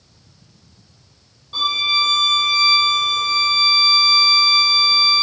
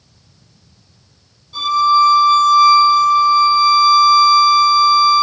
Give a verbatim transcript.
(no speech)